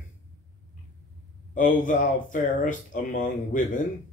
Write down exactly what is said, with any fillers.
O thou fairest among women,